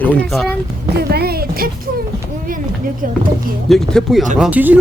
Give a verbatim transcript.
오니까 그 만약에 태풍 오면 여기 어떻게 해요? 여기 태풍이 안 와? 지진